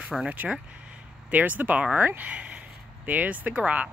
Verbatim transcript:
furniture. There's the barn. There's the garage.